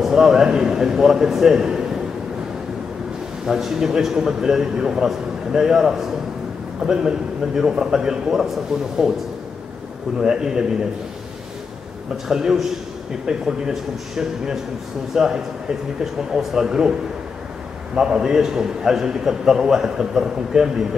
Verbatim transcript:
صراو يعني الكره كتسالي هادشي اللي بغيتكم الدراري ديروا في راسكم. حنايا راه خصكم قبل ما نديروا فرقه ديال الكره خصنا نكونوا خوت، نكونوا عائله بيناتنا، ما تخليوش يبقى يدخل بيناتكم الشك بيناتكم السوسه، حيت حيت ملي كتكون اسره جروب مع بعضياتكم حاجه اللي كتضر واحد كتضركم كاملين.